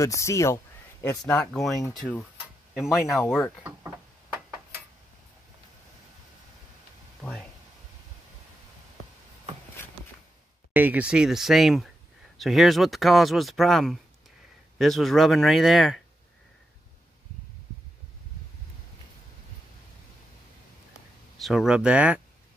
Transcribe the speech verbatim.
good seal, it's not going to, it might not work. Boy. Okay, you can see the same. So here's what the cause was the problem. This was rubbing right there. So rub that.